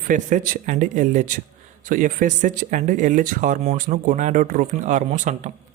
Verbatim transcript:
F S H and L H. So F S H and L H హార్మోన్స్ను గొనాడోట్రోఫిన్ hormones అంటాం.